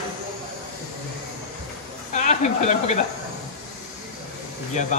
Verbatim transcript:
あー、こけた。